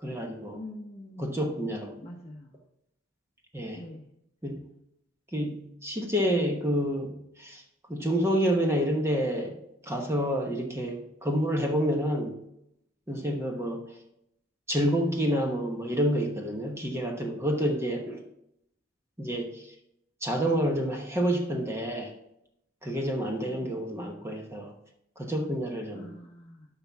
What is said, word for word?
그래 가지고 음. 그쪽 분야로. 맞아요. 예. 네. 그, 그 실제 그, 그 중소기업이나 이런 데 가서 이렇게 근무를 해보면은 요새 그 뭐 절곡기나 뭐, 뭐 이런 거 있거든요. 기계 같은 거. 그것도 이제, 이제 자동화를 좀 해보고 싶은데 그게 좀 안 되는 경우도 많고 해서 그쪽 분야를 좀 아.